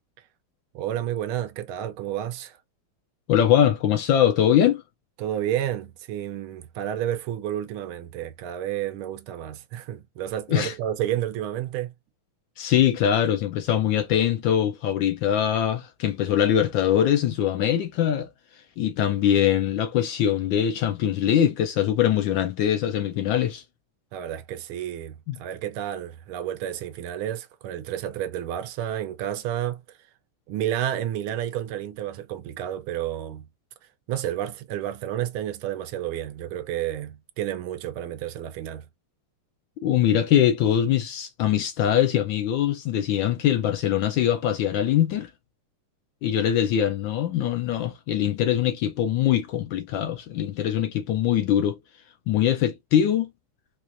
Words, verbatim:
Hola, muy buenas, ¿qué tal? ¿Cómo vas? Hola Juan, ¿cómo has estado? ¿Todo bien? ¿Todo bien? Sin parar de ver fútbol últimamente, cada vez me gusta más. ¿Los has, los has estado siguiendo últimamente? Sí, claro, siempre he estado muy atento. Ahorita que empezó la Libertadores en Sudamérica y también la cuestión de Champions League, que está súper emocionante esas semifinales. La verdad es que sí. A ver qué tal la vuelta de semifinales con el tres a tres del Barça en casa. Milán, en Milán ahí contra el Inter va a ser complicado, pero no sé, el Barce- el Barcelona este año está demasiado bien. Yo creo que tienen mucho para meterse en la final. Uh, mira que todos mis amistades y amigos decían que el Barcelona se iba a pasear al Inter y yo les decía, no, no, no, el Inter es un equipo muy complicado, el Inter es un equipo muy duro, muy efectivo,